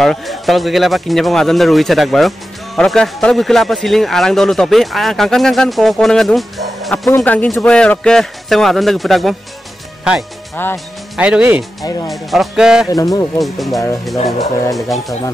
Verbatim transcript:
Baru, kalau kita apa kinya pengajian dari Ruhi cetak baru. Orang ke, kalau kita apa siling arang dulu topi, kangkan kangkan kau kau nengat dong. Apa yang kangkin supaya orang ke saya pengajian dari petak bom. Hai. Hai. Hai dong ini. Hai dong. Orang ke. Namu kau itu baru hilang ke legang sama.